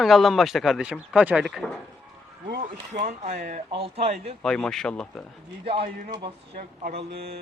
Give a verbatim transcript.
Mangaldan başla kardeşim. Kaç aylık? Bu şu an altı aylık. Ay maşallah be. yedi aylığına basacak aralığı.